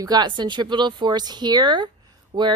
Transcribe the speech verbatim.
You've got centripetal force here, where